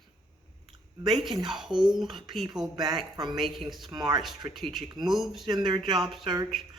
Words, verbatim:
they can hold people back from making smart strategic moves in their job search.